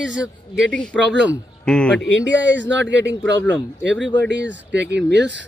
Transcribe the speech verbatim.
is getting problem, hmm. but India is not getting problem. Everybody is taking meals.